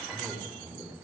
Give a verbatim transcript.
No,